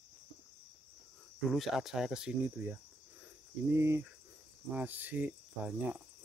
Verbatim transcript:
dulu saat saya kesini tuh ya, ini masih banyak